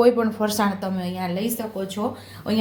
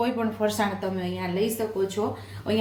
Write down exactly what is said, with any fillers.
કોઈ પણ ફરસાણ તમે અહીંયા લઈ શકો છો. અહીંયા